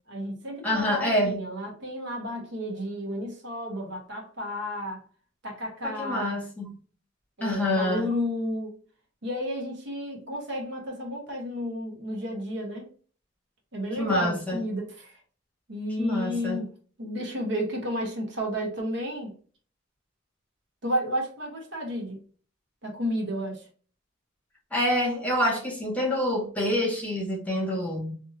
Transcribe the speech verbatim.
A gente sempre tem uma Aham, é. barraquinha. Lá tem lá a barraquinha de maniçoba, vatapá, Ah, que tacacá, massa. é, Aham. caruru. E aí a gente consegue matar essa vontade no, no dia a dia, né? É bem Que legal a massa. comida. Que massa. E deixa eu ver o que que eu mais sinto saudade também. Tu vai, eu acho que tu vai gostar de, de- da comida, eu acho. É, eu acho que sim. Tendo peixes e tendo